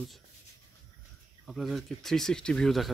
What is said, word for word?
আপনাদেরকে three sixty view দেখা